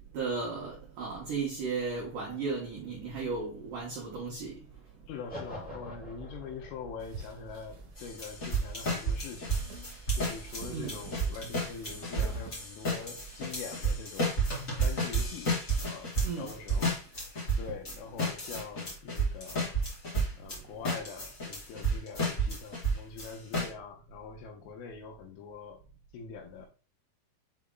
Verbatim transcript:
的啊、呃、这一些玩意儿，你你你还有玩什么东西？是的，是的，我你这么一说，我也想起来这个之前的很多事情，就是除了这种外星人的游戏啊，还有很多经典的这种单机游戏啊，小的时候，对，然后像那个呃国外的有些经典 I P 的《萌趣单词队》啊，然后像国内也有很多经典的